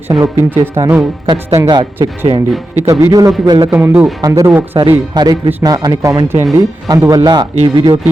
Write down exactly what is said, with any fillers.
సెక్షన్లో పిన్ చేస్తాను, ఖచ్చితంగా చెక్ చేయండి. ఇక వీడియోలోకి వెళ్ళక ముందు అందరూ ఒకసారి హరే కృష్ణ అని కామెంట్ చేయండి. అందువల్ల ఈ వీడియోకి